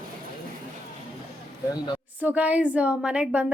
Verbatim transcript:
so guys ಮನೆಗೆ ಬಂದ